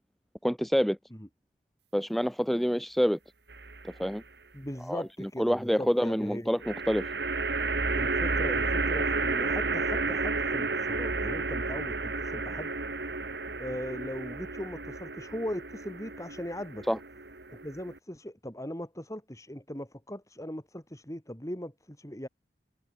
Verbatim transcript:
وكنت ثابت، إمم. فاشمعنى الفترة دي ما بقيتش ثابت؟ أنت فاهم؟ آه، بالضبط لإن كل كده، واحد بالضبط. هياخدها من يعني منطلق مختلف. الفكرة الفكرة في إن حتى حتى حتى في الاتصالات، لو أنت متعود تتصل بحد، آآ لو جيت يوم ما اتصلتش هو يتصل بيك عشان يعاتبك، صح. أنت إزاي ما اتصلتش؟ طب أنا ما اتصلتش، أنت ما فكرتش أنا ما اتصلتش ليه؟ طب ليه ما بتتصلش بيّا؟